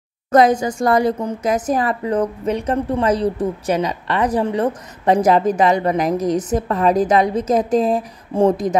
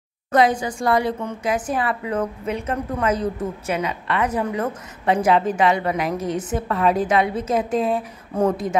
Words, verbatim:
Guys अस्सलाम वालेकुम, कैसे हैं आप लोग। Welcome to my YouTube channel. आज हम लोग पंजाबी दाल बनाएंगे। इसे पहाड़ी दाल भी कहते हैं, मोटी दाल